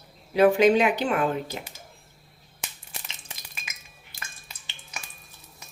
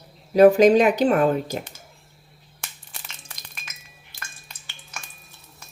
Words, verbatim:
Law ഫ്ലെയിമിലാക്കി മാവ് ഒഴിക്കാം.